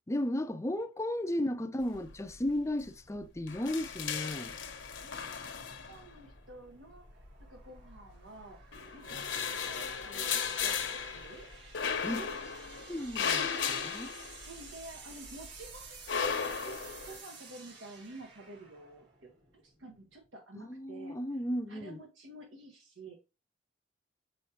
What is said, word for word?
でもなんか香港人の方もジャスミンライス使うって意外ですよね。香港の人のなんかご飯はなんかあの使ってそうなんですね。で、あのもちもちご飯食べるみたいにも食べるよってちょっと甘くて、あー、うんうんうん。腹持ちもいいし、